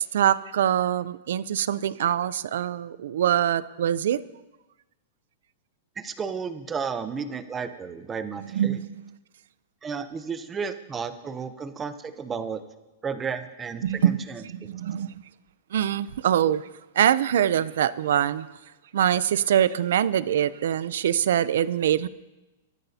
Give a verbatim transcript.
stuck um, into something else. Uh, what was it? It's called uh, Midnight Library by Matt Haig. Uh, it's this real thought-provoking concept about regret and second chances. Mm, oh, I've heard of that one. My sister recommended it, and she said it made